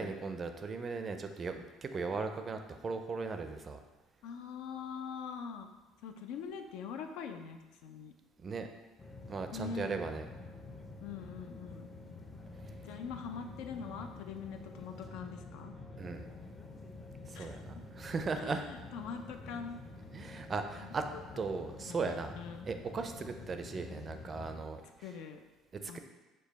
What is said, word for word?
煮込んだら鶏目でねちょっとよ結構柔らかくなってホロホロになるでさ。ああ、そう、鶏胸って柔らかいよね普通にね。まあちゃんとやればね。うんうんうん。じゃあ今ハマってるのは鶏胸とトマト缶ですか？うん、そうやなトマト缶。あ、あとそうやな、うん、えお菓子作ったりしへん？なんかあの作るえ作